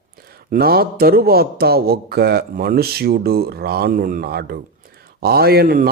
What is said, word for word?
నా తరువాత ఒక మనుష్యుడు రానున్నాడు, ఆయన